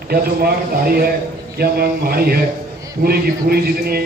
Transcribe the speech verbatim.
या जो मांग तारी है या मांग हमारी है पूरी की पूरी जितनी